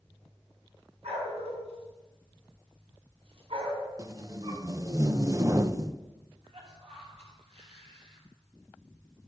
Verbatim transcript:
(no speech)